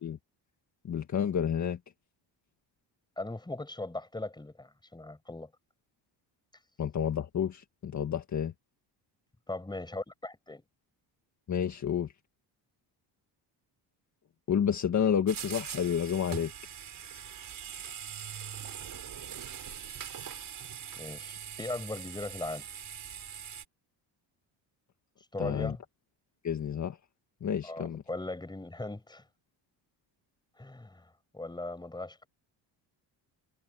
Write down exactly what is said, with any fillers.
إيه، بالكنجر هناك. انا المفروض ما كنتش وضحت لك البتاع عشان اقلطك. ما انت ما وضحتوش، انت وضحت ايه؟ طب ماشي، هقول لك واحد تاني. ماشي قول. قول بس ده انا لو جبت صح العزومة عليك. ماشي، ايه اكبر جزيرة في العالم؟ آه استراليا انت جيزني صح. ماشي اه كمل. ولا جرينلاند ولا مدغشقر؟